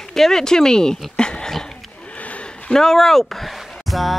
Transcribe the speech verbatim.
Give it to me. No rope.